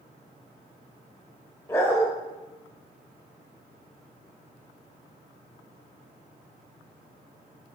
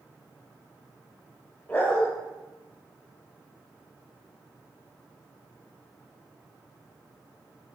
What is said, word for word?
(no speech)